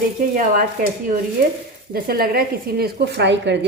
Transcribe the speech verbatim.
देखिए ये आवाज़ कैसी हो रही है, जैसे लग रहा है किसी ने इसको फ्राई कर दिया।